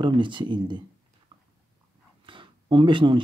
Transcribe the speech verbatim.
bir necha yil? o'n besh ni o'n